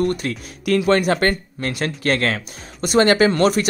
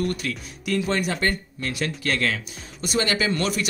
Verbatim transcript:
To three तीन points यहाँ पे मेंशन किया गया है। उसके बाद यहाँ पे मोर फीचर